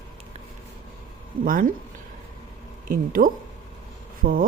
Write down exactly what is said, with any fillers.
one into four